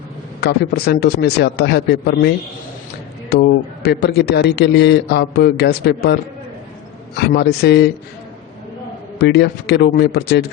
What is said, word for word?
काफ़ी परसेंट उसमें से आता है पेपर में। तो पेपर की तैयारी के लिए आप गैस पेपर हमारे से पीडीएफ के रूप में परचेज